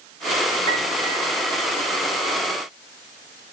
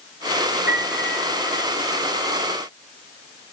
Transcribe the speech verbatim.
(no speech)